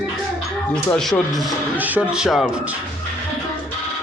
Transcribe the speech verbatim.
It's a short, short shaft.